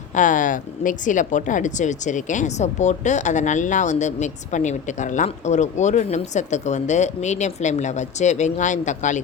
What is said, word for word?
மிக்சியில் போட்டு அடித்து வச்சுருக்கேன். ஸோ போட்டு அதை நல்லா வந்து மிக்ஸ் பண்ணி விட்டுக்கரலாம். ஒரு ஒரு நிமிஷத்துக்கு வந்து மீடியம் ஃப்ளேமில் வச்சு வெங்காயம் தக்காளி